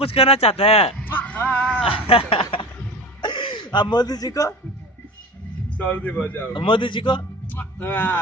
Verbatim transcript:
कुछ कहना चाहते हैं? अब मोदी जी को, मोदी जी को